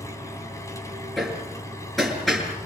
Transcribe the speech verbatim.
(no speech)